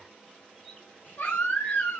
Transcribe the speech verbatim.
(no speech)